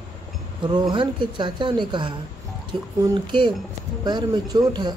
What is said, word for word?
रोहन के चाचा ने कहा कि उनके पैर में चोट है